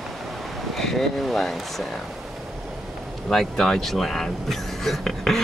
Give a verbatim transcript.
Heel langzaam. Like Deutschland.